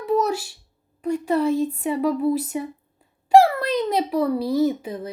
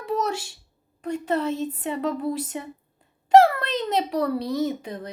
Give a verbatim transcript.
борщ? Питається бабуся. Та ми й не помітили.